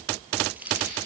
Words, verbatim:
(no speech)